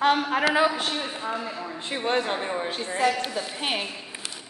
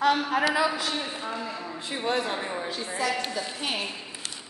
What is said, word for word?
Um, I don't know, because she was on the orange. She was on the orange, She right? said to the pink,